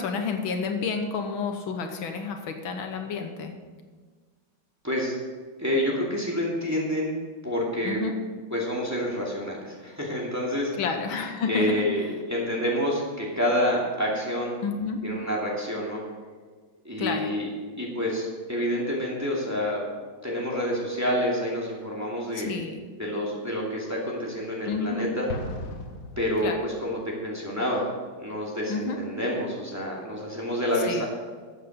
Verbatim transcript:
personas entienden bien cómo sus acciones afectan al ambiente? Pues, eh, yo creo que sí lo entienden porque, Ujú. pues, somos seres racionales. Entonces, Claro. eh, entendemos que cada acción Ujú. tiene una reacción, ¿no? Claro. Y y, pues, evidentemente, o sea, tenemos redes sociales, ahí nos informamos de Sí. de los de lo que está aconteciendo en el Ujú. planeta, pero, Claro. pues, como te mencionaba, nos Ujú. desentendemos, o sea, nos hacemos de la vista Sí.